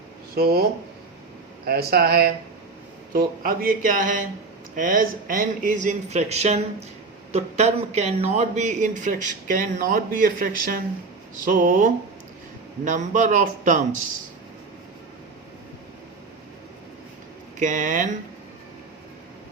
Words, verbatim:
सो so, ऐसा है। तो अब ये क्या है, as n is in fraction, तो term can not be in fraction, can not be a fraction, so number of terms can